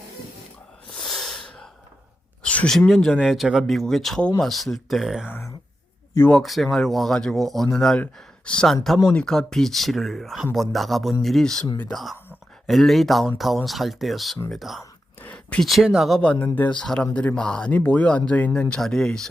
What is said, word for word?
수십 년 전에 제가 미국에 처음 왔을 때 유학생활 와가지고 어느 날 산타모니카 비치를 한번 나가본 일이 있습니다. 엘에이 다운타운 살 때였습니다. 비치에 나가봤는데 사람들이 많이 모여 앉아있는 자리에 있어요.